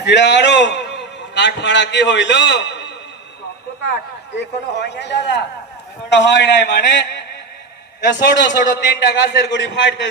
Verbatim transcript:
কিরারো কাঠ মারা কি হইল? এখনো হয় নাই দাদা। এখনো হয় নাই মানে ছোট ছোট তিনটা গাছের গুড়ি ফাইট